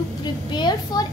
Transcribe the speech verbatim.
Prepare for